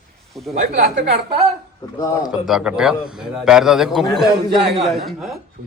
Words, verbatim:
ਭਾਈ plaster ਕੱਟਤਾ ਕੱਦਾ ਕੱਟਿਆ ਪੈਰ ਦਾ ਦੇਖੋ